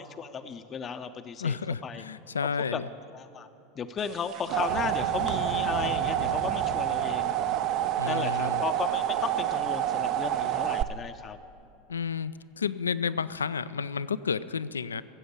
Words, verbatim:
ชวนเราอีกเวลาเราปฏิเสธเขาไป ใชเราพูดแบบ่ นั้นน่ะ เดี๋ยวเพื่อนเขาพอคราวหน้าเดี๋ยวเขามี อะไรอย่างเงี้ย เดี๋ยวเขาก็มาชวนเราเอง นั่นแหละครับ ก็ ก็ไม่ ไม่ต้องเป็นกังวลสำหรับเรื่องนี้เท่าไรก็ได้ครับ อืม คือใน ในบางครั้งอะ มัน มันก็เกิดขึ้นจริงนะ